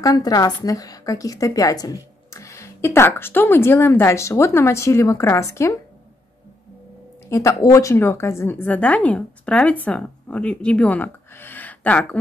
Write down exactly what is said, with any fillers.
контрастных каких-то пятен. Итак, что мы делаем дальше? Вот намочили мы краски. Это очень легкое задание, справится ребенок. Так,